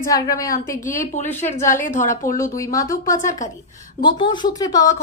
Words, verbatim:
ঝাড়গ্রামে আনতে গিয়ে পুলিশের জালে ধরা পড়ল দুই মাদক পাচারকারী। গোপন সূত্রে পাওয়া